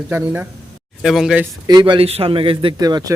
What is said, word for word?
জানি না। এবং গাইস এই বাড়ির সামনে গাইস দেখতে পাচ্ছেন